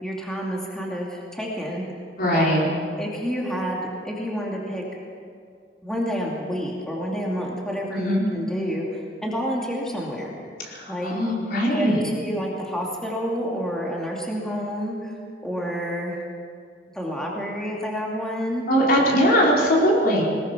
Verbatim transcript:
your time is kind of taken. If you had if you wanted to pick one day a week or one day a month, whatever you Mhm. can do, and volunteer somewhere, like, go right. to, like, the hospital or a nursing home or the library if they have one. Oh, ab yeah, absolutely.